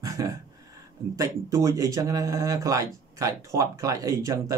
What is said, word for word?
tịnh tôi ấy chẳng là khai khai thoát khai ấy chẳng